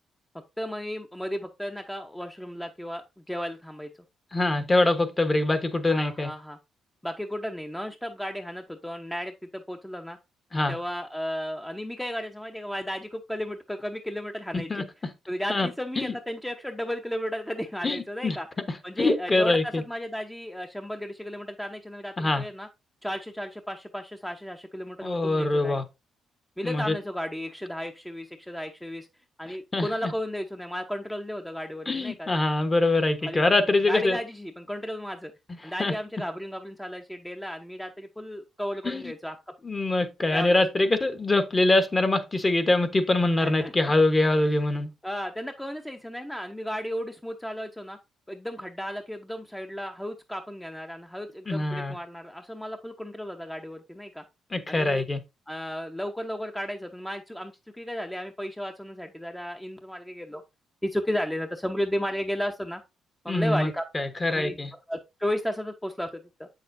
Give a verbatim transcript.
फक्त मी मध्ये फक्त नाही का वॉशरूमला किंवा जेवायला थांबायचो. हां, तेवढा फक्त ब्रेक बाकी कुठं हां, नाही काय? हां, हां. बाकी कुठं नाही. नॉनस्टॉप गाडी हाणत होतो आणि डायरेक्ट तिथं पोहोचलो ना, हां. तेव्हा अ, आणि मी काय करायचो माहिती आहे का? माझी दाजी खूप किलोमीट कमी किलोमीटर हाणायची. रात्रीचं मी आहे ना त्यांच्यापेक्षा डबल किलोमीटर कधी हाणायचो नाही का? म्हणजे अ, खरं जेवढ्या आहे तासात की. माझी दाजी अ, शंभर दीडशे किलोमीटर आणायची ना, मी रात्रीचे हां. आहे ना चारशे चारशे, पाचशे पाचशे, सहाशे सहाशे किलोमीटर हाकून द्यायचो अरे वाह! डायरेक्ट. मी लय म्हणजे ताणायचो गाडी एकशे दहा, एकशे वीस, एकशे दहा, एकशे वीस आणि कोणाला कळून द्यायचो नाही. माझा कंट्रोल लय होता गाडीवरती नाही का? हां, बरोबर आहे की आणि किंवा रात्रीचे गाडी कसं दाजीची पण कंट्रोल माझं आणि दाजी आमची घाबरून-घाबरून चालायची डेला आणि मी रात्री फुल कव्हर करून घ्यायचो अख्खा मग काय आणि त्यावेळेस. रात्री कसं झोपलेले असणार मागची सगळी त्यामुळे ती पण म्हणणार नाहीत, की हळू घे, हळू घे म्हणून. हां, त्यांना कळूनच यायचं नाही ना आणि मी गाडी एवढी स्मूथ चालवायचो ना, एकदम खड्डा आला की एकदम साइडला हळूच कापून घेणार आणि हळूच एकदम ब्रेक हां. मारणार. असं मला फुल कंट्रोल होता गाडीवरती नाही का खरं आहे आणि की. अ, लवकर-लवकर काढायचं होतं. माझी चूक आमची चुकी काय झाली, आम्ही पैसे वाचवण्यासाठी जरा इंदूर मार्गे गेलो. ती चुकी झाली. नाहीतर समृद्धी मार्गे गेलो असतो ना, मग लय हं, भारी मग काम काय खरं आहे आणि की. चोवीस तासातच पोहोचलो असतो तिथं.